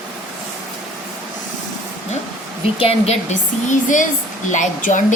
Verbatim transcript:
We can get diseases like jaundice